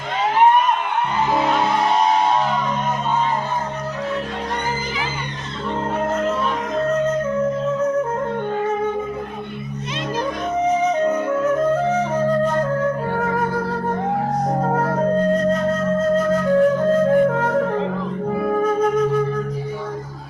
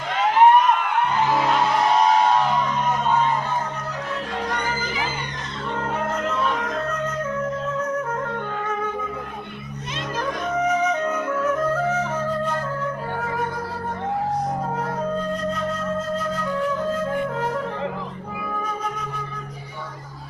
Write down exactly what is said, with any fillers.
(no speech)